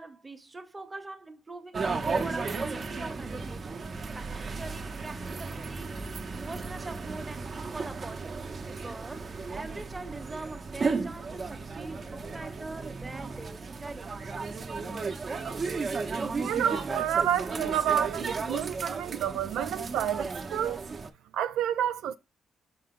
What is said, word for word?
We should focus on improving our overall social well-being by nurturing practical skills, emotional support, and equal opportunities. Because every child deserves a fair chance to succeed no matter where they study. When I was thinking about the difference between government and private schools, I feel that